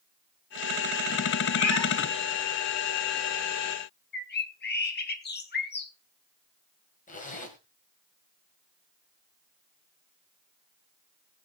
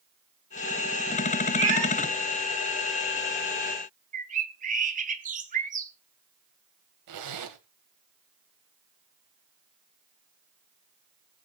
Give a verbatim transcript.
(no speech)